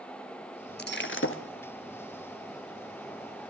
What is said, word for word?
(no speech)